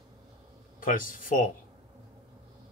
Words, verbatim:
plus four.